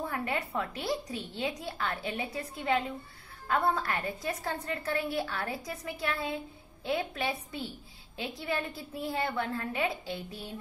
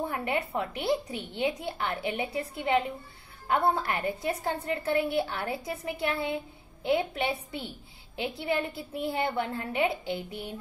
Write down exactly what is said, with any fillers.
Two hundred forty three, ये थी R L H S की वैल्यू। अब हम आर एच एस कंसिडर करेंगे। आर एच एस में क्या है, ए प्लस बी, ए की वैल्यू कितनी है वन हंड्रेड एटीन,